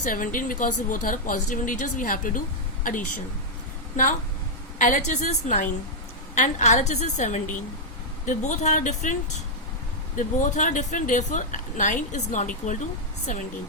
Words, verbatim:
seventeen, because both are positive integers, we have to do addition. Now L H S is nine and R H S is seventeen. They both are different. They both are different. Therefore, nine is not equal to seventeen.